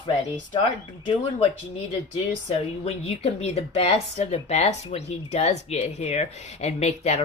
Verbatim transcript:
Freddie. Start doing what you need to do so you, when you can be the best of the best when he does get here and make that